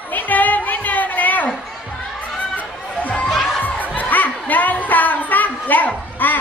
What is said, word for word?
นิดนึงนิดนึงเร็วอ่ะหนึ่งสองสามเร็วอ่ะ